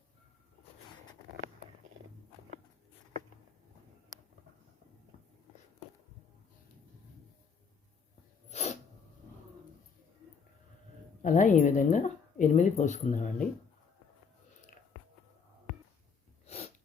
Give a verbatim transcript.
అలా ఈ విధంగా ఎనిమిది పోసుకుందామండి.